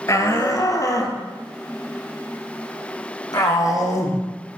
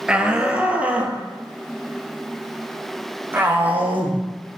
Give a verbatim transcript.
Ah! Ow!